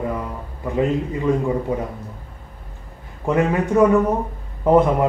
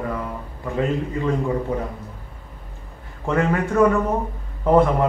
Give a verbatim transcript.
para, para irlo incorporando. Con el metrónomo vamos a marcar